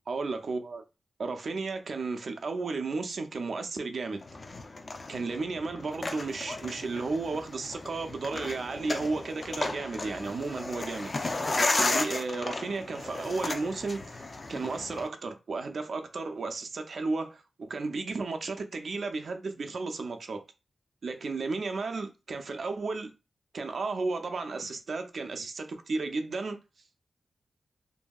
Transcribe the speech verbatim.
هقول لك، هو رافينيا كان في الاول الموسم كان مؤثر جامد. كان لامين يامال برضه مش مش اللي هو واخد الثقه بدرجه عاليه، هو كده كده جامد يعني، عموما هو جامد. بس رافينيا كان في اول الموسم كان مؤثر اكتر واهداف اكتر واسيستات حلوه، وكان بيجي في الماتشات التقيله بيهدف بيخلص الماتشات. لكن لامين يامال كان في الاول كان اه هو طبعا اسيستات، كان اسيستاته كتيره جدا،